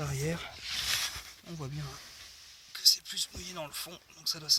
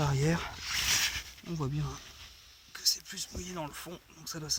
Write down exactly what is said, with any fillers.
Arrière, on voit bien que c'est plus mouillé dans le fond, donc ça doit